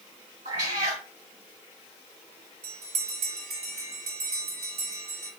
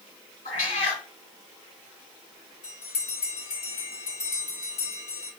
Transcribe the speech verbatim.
(no speech)